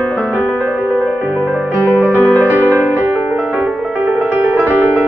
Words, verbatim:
(no speech)